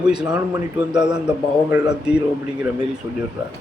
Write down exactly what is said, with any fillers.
போய் ஸ்நானம் பண்ணிட்டு வந்தால் தான் இந்த பாவங்கள்லாம் தீரும் அப்படிங்கிற மாரி சொல்லிடுறாங்க.